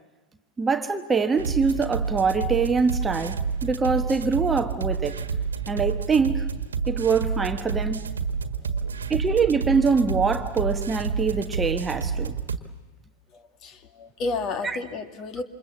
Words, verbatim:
But some parents use the authoritarian style because they grew up with it, and I think it worked fine for them. It really depends on what personality the child has to. Yeah, I think it really